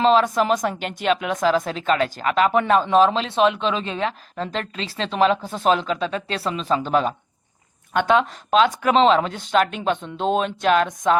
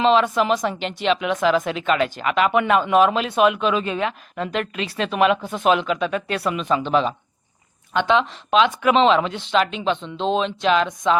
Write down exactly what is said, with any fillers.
क्रमवार समसंख्यांची आपल्याला सरासरी काढायची। आता आपण नॉर्मली सॉल्व्ह करू घेऊया, नंतर ट्रिक्सने तुम्हाला कसं सॉल्व्ह करता येतं ते समजून सांगतो बघा। आता पाच क्रमवार म्हणजे स्टार्टिंग पासून दोन चार सहा